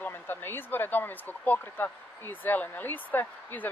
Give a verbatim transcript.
parlamentarne izbore Domovinskog pokreta i Zelene liste.